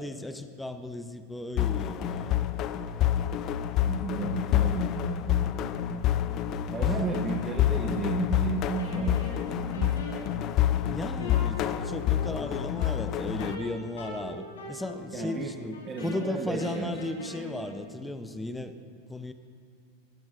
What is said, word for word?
Deci açıp gamble izleyip böyle uyuyor. Yani çok o kadar değil ama evet öyle bir yanı var abi. Mesela şey, Koda'da Facanlar diye bir şey vardı, hatırlıyor musun? Yine konuyu